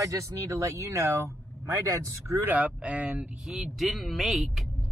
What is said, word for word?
I just need to let you know, my dad screwed up and he didn't make